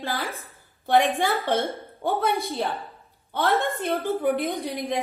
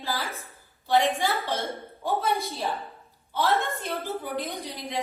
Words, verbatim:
plants. For example, Opuntia. All the C O two produced during the